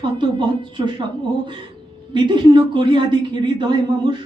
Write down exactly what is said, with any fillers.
কত বজ্র সম বিদীর্ণ করিয়া দিকে হৃদয় মম